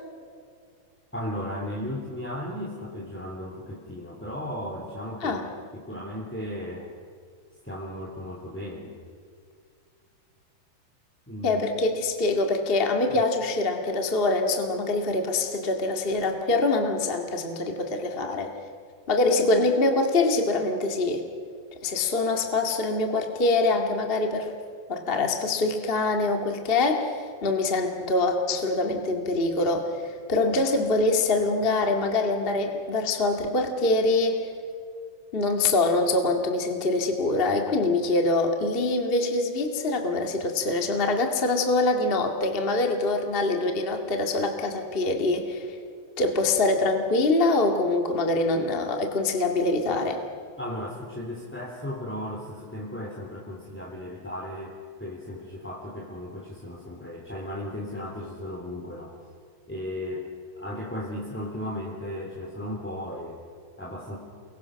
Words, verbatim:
Allora, negli ultimi anni sta peggiorando un pochettino, però diciamo Ah, che sicuramente stiamo molto molto bene. eh, Mm. perché ti spiego, perché a me piace uscire anche da sola, insomma, magari fare passeggiate la sera. Qui a Roma non sempre sento di poterle fare. Magari sicur- nel mio quartiere sicuramente sì. Cioè, se sono a spasso nel mio quartiere, anche magari per portare a spasso il cane o quel che è, non mi sento assolutamente in pericolo. Però già se volessi allungare e magari andare verso altri quartieri, non so, non so quanto mi sentirei sicura e quindi mi chiedo, lì invece in Svizzera com'è la situazione? C'è una ragazza da sola di notte che magari torna alle due di notte da sola a casa a piedi, cioè può stare tranquilla o comunque magari non è consigliabile evitare? Allora, succede spesso, però allo stesso tempo è sempre consigliabile evitare per il semplice fatto che comunque ci sono sempre, cioè i malintenzionati ci sono ovunque, no? E anche qua in Svizzera ultimamente ce ne sono un po' e è abbastanza,